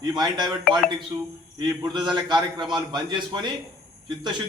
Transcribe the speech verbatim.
ఈ mind divert politics, ఈ బురద జల్లే కార్యక్రమాలు బంద్ చేసుకొని చిత్తశుద్ధి